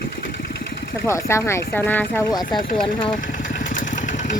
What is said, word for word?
เฉพาะชาวไร่ชาวนาชาวหัวชาวสวนเฮา